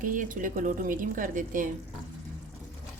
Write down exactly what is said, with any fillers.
कि ये चूल्हे को लो टू मीडियम कर देते हैं।